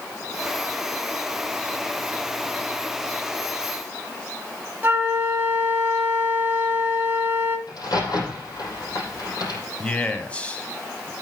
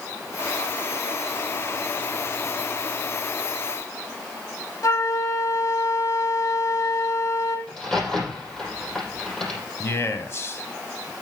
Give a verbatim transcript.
Yes.